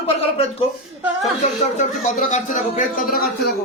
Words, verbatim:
page কো সর সর সর সর কতটা কাটছে দেখো পেজ কতটা কাটছে দেখো